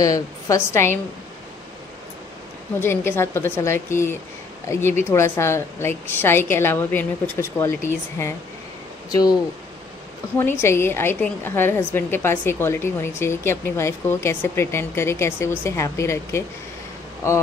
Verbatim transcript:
First time मुझे इनके साथ पता चला कि ये भी थोड़ा सा लाइक शाई के अलावा भी इनमें कुछ कुछ क्वालिटीज़ हैं जो होनी चाहिए। आई थिंक हर हस्बैंड के पास ये क्वालिटी होनी चाहिए कि अपनी वाइफ को कैसे प्रिटेंड करे, कैसे उसे हैप्पी रखे।